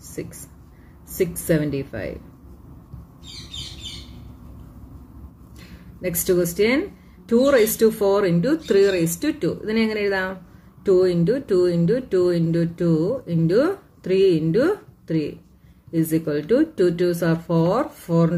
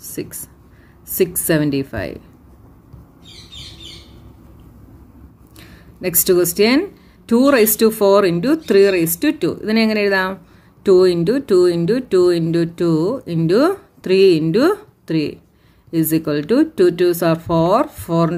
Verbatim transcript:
six, six seventy-five. Next question, two raised to four into three raised to two. Then two into two into two into two into three into three is equal to two twos are four, four